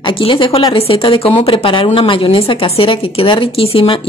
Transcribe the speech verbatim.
Aquí les dejo la receta de cómo preparar una mayonesa casera que queda riquísima